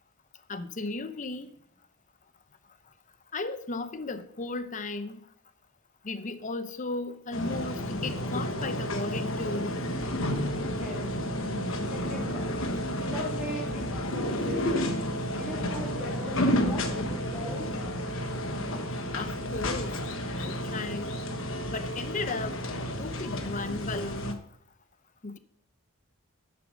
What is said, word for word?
Absolutely. I was laughing the whole time. Did we also almost get caught by the warden too? Yes, I get that. But they didn't fall in. We just got better at watching the whole time. Of course, we tried, but ended up pooping one balloon.